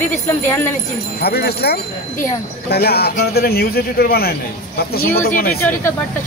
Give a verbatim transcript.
হাবিব ইসলাম বিহান নামে চিনি। হাবিব ইসলাম বিহান। তাহলে আপনারা তাহলে নিউজ এডিটর বানায় নাই? নিউজ এডিটরই তো বার্তা